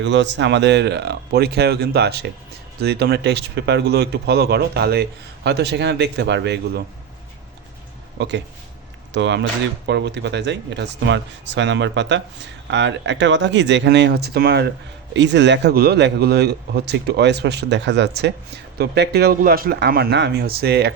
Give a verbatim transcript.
এগুলো হচ্ছে আমাদের পরীক্ষায়ও কিন্তু আসে। যদি তোমরা টেক্সট পেপারগুলো একটু ফলো করো তাহলে হয়তো সেখানে দেখতে পারবে এগুলো। ওকে, তো আমরা যদি পরবর্তী পাতায় যাই, এটা হচ্ছে তোমার ছয় নম্বর পাতা। আর একটা কথা কি যে এখানে হচ্ছে তোমার এই যে লেখাগুলো লেখাগুলো হচ্ছে একটু অস্পষ্ট দেখা যাচ্ছে। তো প্র্যাকটিক্যালগুলো আসলে আমার না, আমি হচ্ছে